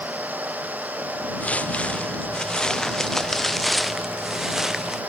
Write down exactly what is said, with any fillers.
(no speech)